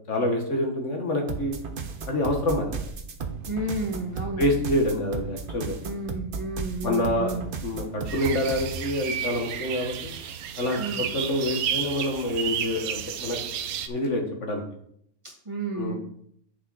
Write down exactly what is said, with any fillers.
చాలా వేస్టేజ్ ఉంటుంది గానీ, మనకి అది అవసరం అది. హ్మ్. అవును. వేస్ట్ జేయడం గాదది యాక్చువల్‌గా. హ్మ్. హ్మ్. మన హ్మ్. కడుపు నిండడానికి అది చాలా ముఖ్యం గాబట్టి, అలాంటి పొట్లలో వేస్ట్‌ని మనం ఏం జే అంటే మనకి ఇది లేదు చెప్పడానికి. హ్మ్. హ్మ్.